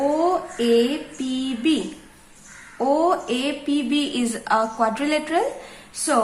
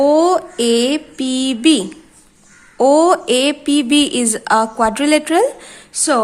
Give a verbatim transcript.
O A P B. O A P B is a quadrilateral. So